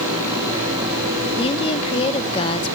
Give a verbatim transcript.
The Indian creative gods